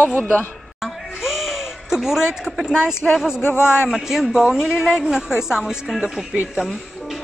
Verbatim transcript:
Повода. Табуретка петнайсет лева с гаваема. Ти болни ли легнаха и само искам да попитам.